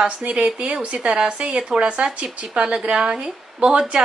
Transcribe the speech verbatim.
वासनी रहती है, उसी तरह से ये थोड़ा सा चिपचिपा लग रहा है। बहुत